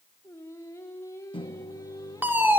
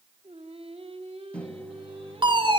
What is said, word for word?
(no speech)